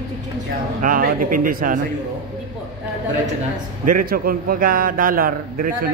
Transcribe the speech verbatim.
Ah, depende sa ano. Hindi po. Diretso na. Diretso kung pagka dollar, diretso na.